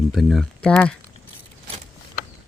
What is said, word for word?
เป็นเนาะจ้า